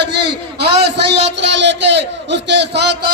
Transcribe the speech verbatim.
आज सही यात्रा लेके उसके साथ